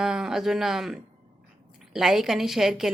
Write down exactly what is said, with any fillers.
अजून लाईक आणि शेअर केलं